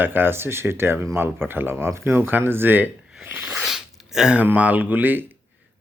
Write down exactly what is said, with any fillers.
টাকা আছে সেটা আমি মাল পাঠালাম, আপনি ওখানে যে মালগুলি